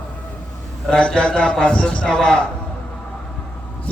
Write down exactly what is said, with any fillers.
राज्याचा पासष्टावा